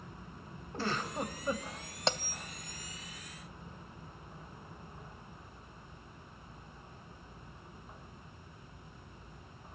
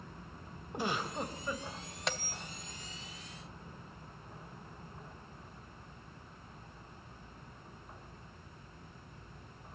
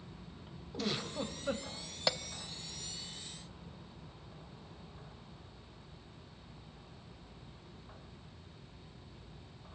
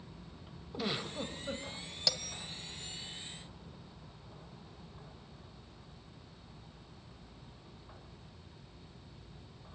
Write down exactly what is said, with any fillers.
(no speech)